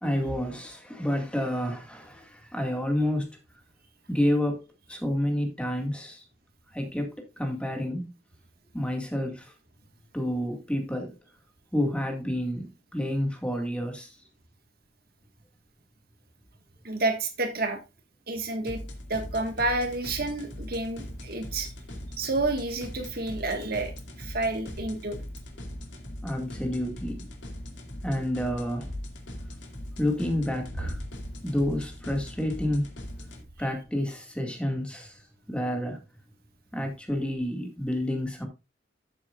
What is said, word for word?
I was, but uh, I almost gave up so many times. I kept comparing myself to people who had been playing for years. That's the trap, isn't it? The comparison game, it's so easy to feel a le- fell into. Absolutely. And uh, looking back, those frustrating practice sessions were actually building some.